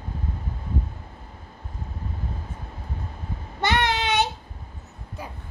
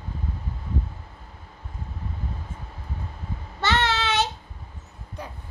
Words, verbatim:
Bye.